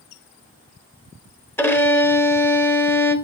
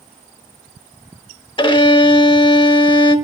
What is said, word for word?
(no speech)